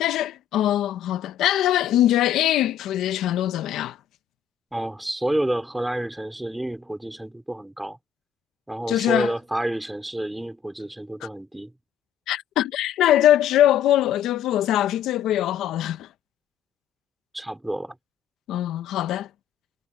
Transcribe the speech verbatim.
但是哦，好的，但是他们你觉得英语普及程度怎么样？啊，所有的荷兰语城市英语普及程度都很高，然后所有的就是法语城市英语普及程度都很低。那也就只有布鲁就布鲁塞尔是最不友好的。差不多吧。嗯，好的。